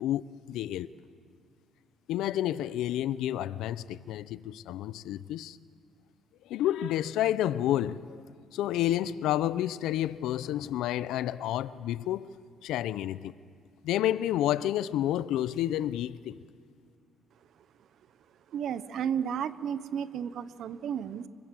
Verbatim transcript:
who they help. Imagine if an alien gave advanced technology to someone selfish, it would destroy the world. So, aliens probably study a person's mind and art before sharing anything. They might be watching us more closely than we think. Yes, and that makes me think of something else.